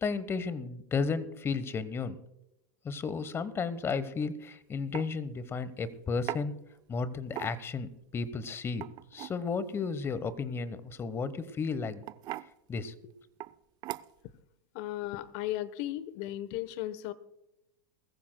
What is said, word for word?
the intention doesn't feel genuine. So sometimes I feel intention define a person more than the action people see. So what is your opinion? So what you feel like this? Uh, I agree. The intentions of